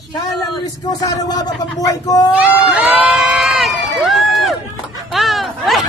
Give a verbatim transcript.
Sana Luis ko, sana waba pang buhay ko!